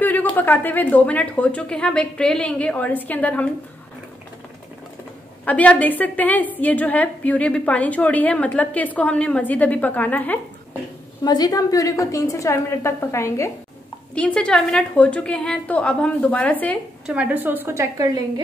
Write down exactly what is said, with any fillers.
Puree को पकाते हुए दो मिनट हो चुके हैं। अब एक ट्रे लेंगे और इसके अंदर हम, अभी आप देख सकते हैं ये जो है प्यूरी अभी पानी छोड़ी है, मतलब कि इसको हमने मजीद अभी पकाना है। मजीद हम प्यूरी को तीन से चार मिनट तक पकाएंगे। तीन से चार मिनट हो चुके हैं, तो अब हम दोबारा से टमाटो सॉस को चेक कर लेंगे।